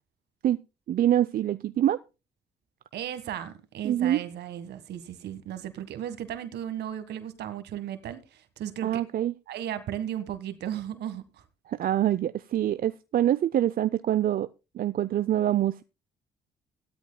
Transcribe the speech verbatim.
Sí, Venus ilegítima. Esa, esa, Ujú. esa, esa, sí, sí, sí, no sé por qué, pues es que también tuve un novio que le gustaba mucho el metal, entonces creo Ah, que ok. ahí aprendí un poquito. Ah, ya. Sí, es bueno, es interesante cuando encuentras nueva música.